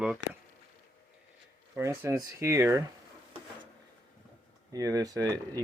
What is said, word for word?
book. For instance, here, here there's a